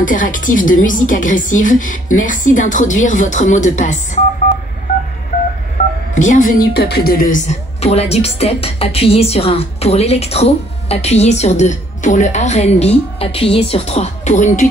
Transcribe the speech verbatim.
interactif de musique agressive, merci d'introduire votre mot de passe. Bienvenue peuple de Leuze. Pour la dubstep, appuyez sur un. Pour l'électro, appuyez sur deux. Pour le R and B, appuyez sur trois. Pour une